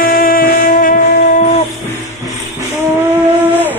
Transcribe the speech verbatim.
(no speech)